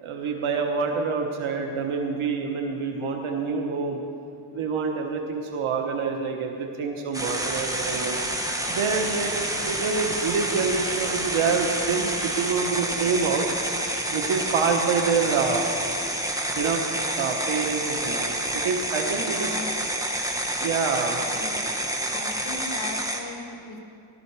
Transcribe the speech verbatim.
Uh, we buy a water outside. I mean, we I mean we want a new home. We want everything so organized, like everything so modernized. And then even if these generations, they are still sticking on the same house, which is passed by their uh, you know uh, parents. It is, I think, it is, yeah.